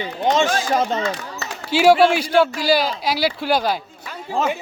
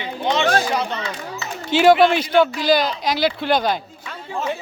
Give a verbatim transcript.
কি রকম স্টক দিলে অ্যাংলেট খুলে যায়?